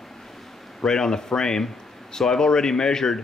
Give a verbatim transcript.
right on the frame. So I've already measured